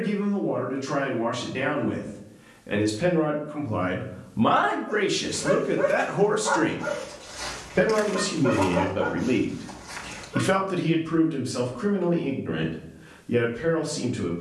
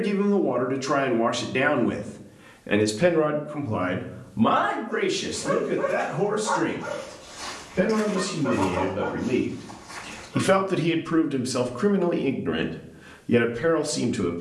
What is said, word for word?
Give him the water to try and wash it down with. And as Penrod complied, my gracious, look at that horse drink. Penrod was humiliated but relieved. He felt that he had proved himself criminally ignorant, yet a peril seemed to